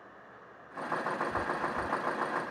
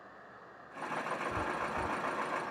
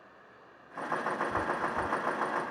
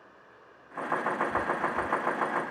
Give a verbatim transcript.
(no speech)